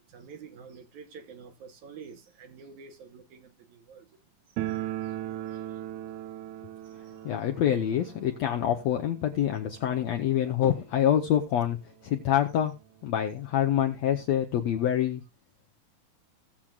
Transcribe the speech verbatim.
It's amazing how literature can offer solace and new ways of looking at the new world. Yeah, it really is. It can offer empathy, understanding, and even hope. I also found Siddhartha by Hermann Hesse to be very